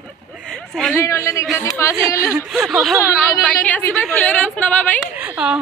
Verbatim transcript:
Online online exam पास हे गेल हम बाकी आसीबा clearance नबा भाई।